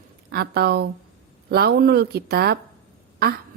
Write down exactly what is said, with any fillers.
atau Launul Kitab Ahmad